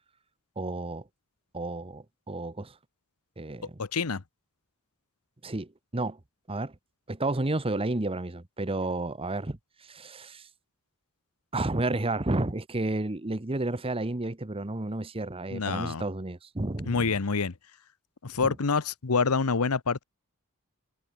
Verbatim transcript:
o, o, o, coso. O, Eh, o China. sí, no, a ver. Estados Unidos o la India para mí son. Pero, a ver. Ah, me voy a arriesgar. Es que le quiero tener fe a la India, ¿viste? Pero no, no me cierra. Eh, para mí es No. Estados Unidos. Muy bien, muy bien. Fort Knox guarda una buena parte.